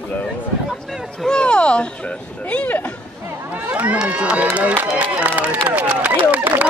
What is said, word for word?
Oh,